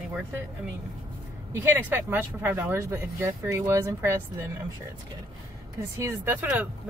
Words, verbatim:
Worth it. I mean, you can't expect much for five dollars, but if Jeffrey was impressed, then I'm sure it's good, because he's that's what a